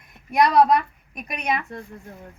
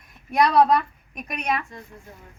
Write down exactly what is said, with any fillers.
या बाबा इकडे या.